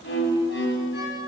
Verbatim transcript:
(no speech)